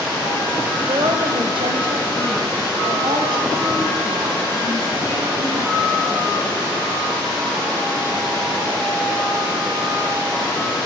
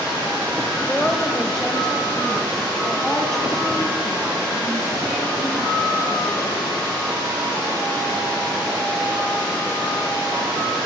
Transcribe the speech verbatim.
There was a gentle breeze, the autumn breeze sweeping the hills.